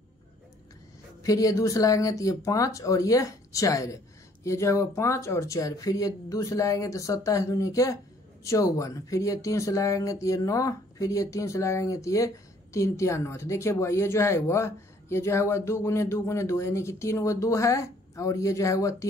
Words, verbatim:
फिर ये दो से लगाएंगे तो ये पाँच और ये चार, ये जो है वो पाँच और चार। फिर ये दो से लगाएंगे तो सत्ताईस दूनी के चौवन। फिर ये तीन से लगाएंगे तो ये नौ। फिर ये तीन से लगाएंगे तो ये तीन तिया नौ। तो देखिए वो ये जो है वह ये जो है वह दो गुने दो गुने दो, यानी कि तीन वो दो है और ये जो है वह तीन